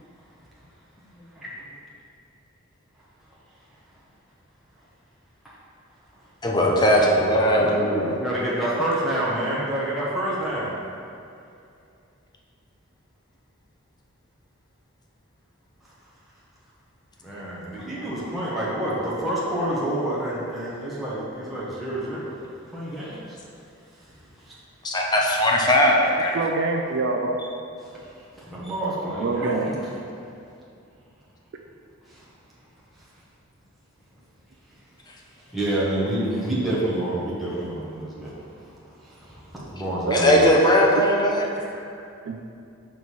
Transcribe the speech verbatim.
About task, man. Gotta get that first down, man. Gotta get that first down. Man, the Eagles playing like what? The first quarter's over, and, and it's like it's like zero zero. Playing games. It's like that's forty-five. Slow game for y'all. The ball's playing games. Yeah, I mean, we, we definitely going, we definitely going to win this game. Is A J Brown playing?